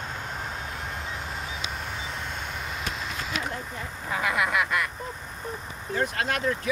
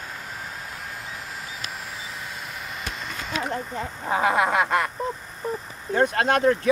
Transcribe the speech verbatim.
I like that. There's another